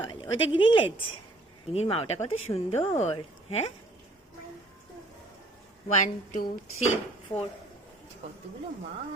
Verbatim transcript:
ওটা গ্রিন লেজ। ইনির মাওটা কত সুন্দর। হ্যাঁ, ওয়ান টু থ্রি ফোর, কতগুলো মা।